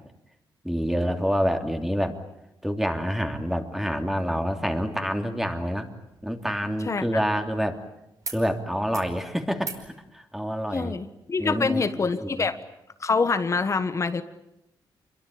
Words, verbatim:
ดีเยอะเพราะว่าแบบเดี๋ยวนี้แบบทุกอย่างอาหารแบบอาหารบ้านเราก็ใส่น้ำตาลทุกอย่างเลยเนาะน้ำตาลเกลือใช่ค่ะคือแบบคือแบบเอาอร่อยเอาอร่อยใช่นี่ก็เป็นเหตุผลที่แบบเขาหันมาทำหมายถึง